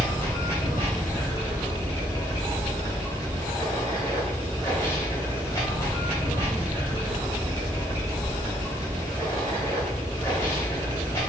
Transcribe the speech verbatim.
(no speech)